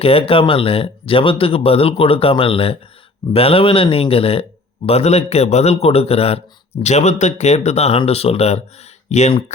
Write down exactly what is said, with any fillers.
கேட்காம இல்லை, ஜெபத்துக்கு பதில் கொடுக்காம இல்லை, பலவீன நீங்களே பதிலை கே பதில் கொடுக்கிறார். ஜெபத்தை கேட்டு தான் ஆண்டு சொல்கிறார், என்